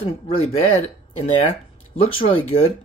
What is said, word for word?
nothing really bad in there. Looks really good.